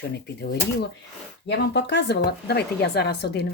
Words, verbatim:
що не підгоріло. Я вам показувала, давайте я зараз один